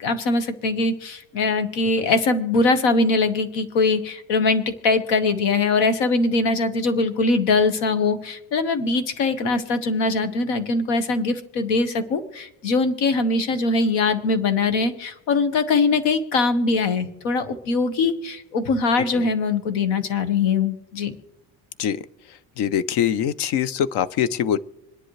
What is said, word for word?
आप समझ सकते हैं कि अ, कि ऐसा बुरा-सा भी नहीं लगे कि कोई रोमांटिक टाइप का दे दिया है और ऐसा भी नहीं देना चाहती जो बिल्कुल ही डल सा हो। मतलब मैं बीच का एक रास्ता चुनना चाहती हूँ ताकि उनको ऐसा गिफ्ट दे सकूँ, जो उनके हमेशा जो है याद में बना रहे और उनका कहीं न कहीं काम भी आए। थोड़ा उपयोगी उपहार जो है मैं उनको देना चाह रही हूँ। जी। जी। जी, देखिए ये चीज़ तो काफ़ी अच्छी बोल